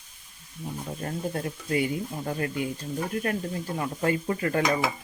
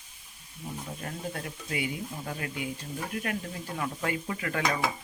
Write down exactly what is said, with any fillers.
നമ്മുടെ രണ്ട് തരം ഉപ്പേരിയും അവിടെ റെഡി ആയിട്ടുണ്ട്. ഒരു രണ്ട് മിനിറ്റ് നോട്ടെ, പരിപ്പ് ഇട്ടിട്ടല്ലേ ഉള്ളൂ.